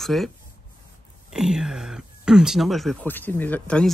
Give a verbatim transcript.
fait. Et euh, sinon, bah, je vais profiter de mes derniers